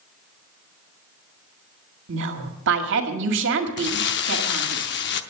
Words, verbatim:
No, by heaven, you shan't be, said Auntie.